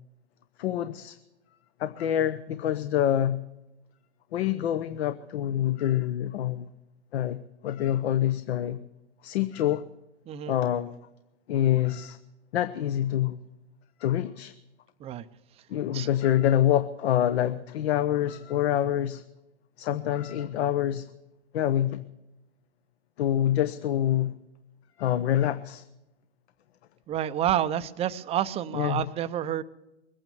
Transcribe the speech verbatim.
foods up there because the way going up to their um like what do you call this, like sitio, Hmm. um is not easy to to reach Right. you S- because you're gonna walk uh like three hours, four hours, sometimes eight hours, yeah, we to just to um relax. Right. Wow. That's that's awesome. Uh, Yeah. I've never heard